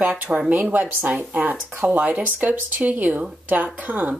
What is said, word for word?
back to our main website at kaleidoscopes two u dot com,